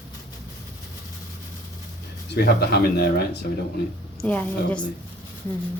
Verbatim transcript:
So we have the ham in there, right? So we don't want it. Yeah, yeah, just. Mm-hmm.